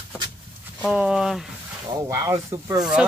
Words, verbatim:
Oh. Oh wow, super raw. So